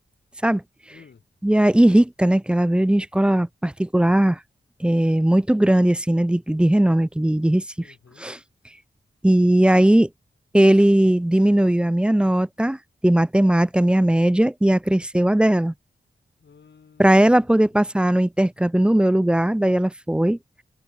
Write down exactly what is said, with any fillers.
sabe? Hum, E aí rica, né? Que ela veio de escola particular, é, muito grande, assim, né? De, de renome aqui de, de Recife. uhum. E aí ele diminuiu a minha nota de matemática, a minha média, e acresceu a dela. Para Hum, ela poder passar no intercâmbio no meu lugar, daí ela foi.